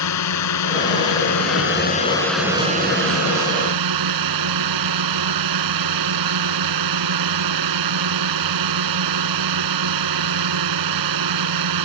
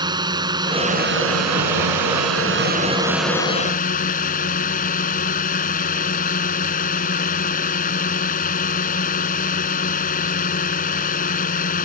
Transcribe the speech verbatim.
(no speech)